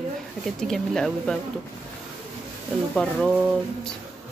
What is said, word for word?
الحاجات دي جميله قوي برضو. البراد